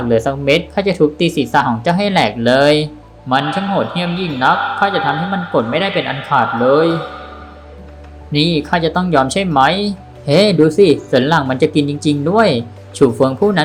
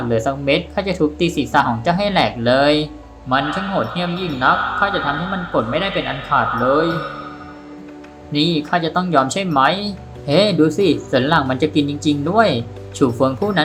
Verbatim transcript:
เหลือสักเม็ดข้าจะทุบตีศีรษะของเจ้าให้แหลกเลยมันช่างโหดเหี้ยมยิ่งนักข้าจะทำให้มันปลดไม่ได้เป็นอันขาดเลยนี่ข้าจะต้องยอมใช่ไหมเฮ้ดูสิสันหลังมันจะกินจริงๆด้วยฉู่เฟิงผู้นั้น